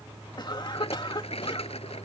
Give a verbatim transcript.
(no speech)